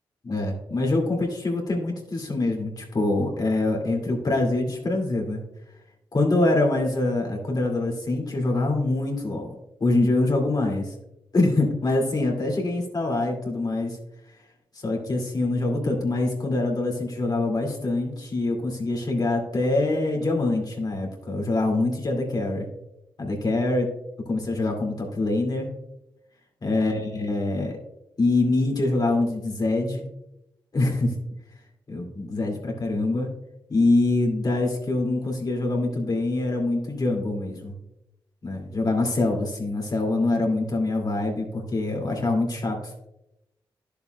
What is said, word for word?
É, mas jogo competitivo tem muito disso mesmo, tipo, é, entre o prazer e o desprazer, né? Quando eu era mais, ah, quando eu era adolescente, eu jogava muito LoL. Hoje em dia eu jogo mais. Mas assim, até cheguei a instalar e tudo mais. Só que assim, eu não jogo tanto. Mas quando eu era adolescente, eu jogava bastante. E eu conseguia chegar até diamante na época. Eu jogava muito de A D Carry. A D Carry, eu comecei a jogar como top laner. É, e mid eu jogava muito de Zed. Eu, Zed pra caramba. E das que eu não conseguia jogar muito bem, era muito jungle mesmo, né? Jogar na selva, assim. Na selva não era muito a minha vibe, porque eu achava muito chato.